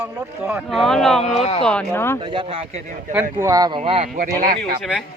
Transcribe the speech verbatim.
ลองรถก่อนอ๋อลองรถก่อนเนาะระยะทางแค่นี้มันกลัวแบบว่ากลัวได้ลากกลับใช่ไหม